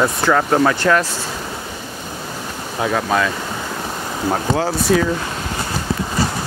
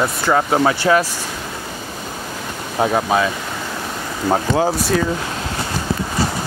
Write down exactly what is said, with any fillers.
That's strapped on my chest. I got my my gloves here.